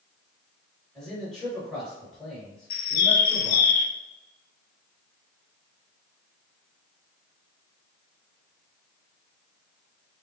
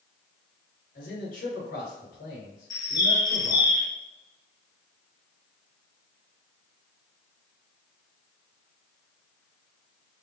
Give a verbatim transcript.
As in the trip across the plains, we must provide